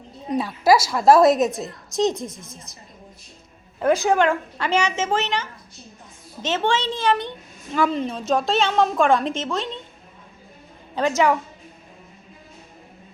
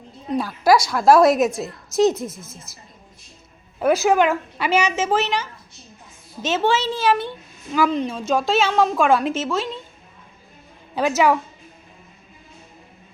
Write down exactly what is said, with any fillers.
নাকটা সাদা হয়ে গেছে, ছি ছি ছি ছি ছি। এবার শুয়ে পড়ো, আমি আর দেবই না, দেবই নি আমি, যতই আম আম করো আমি দেবই নি। এবার যাও।